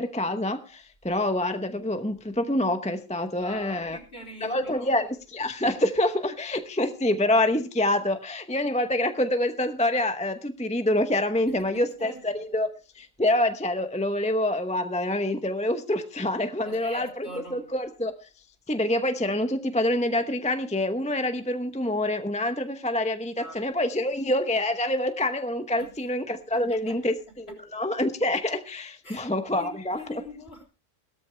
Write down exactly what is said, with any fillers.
per casa, però guarda, è proprio, un, proprio un'oca è stato, Ah, che eh. Una volta lì carino. ha rischiato. Sì, però ha rischiato. Io ogni volta che racconto questa storia, eh, tutti ridono chiaramente, ma io Eh, stessa rido. Però, cioè, lo, lo volevo, guarda, veramente, lo volevo strozzare quando ero là al certo, pronto non- soccorso. Sì, perché poi c'erano tutti i padroni degli altri cani che uno era lì per un tumore, un altro per fare la ah, riabilitazione, e poi c'ero io che eh, già avevo il cane con un calzino incastrato nell'intestino, no? Cioè, no, guarda. tremendo.